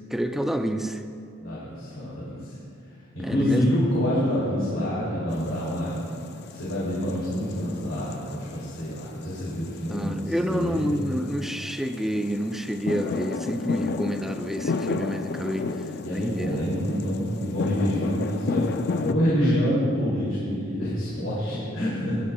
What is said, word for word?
Creio que é o Da Vinci. É ele mesmo? Inclusive, o Código da Vinci lá, de Dan Brown, né? Você vai ver uma música lá, acho que sei lá, não sei se você viu. Ah, eu não, não, não, não cheguei, não cheguei a ver. Sempre me recomendaram ver esse filme, mas acabei nem vendo. Religião, político e esporte.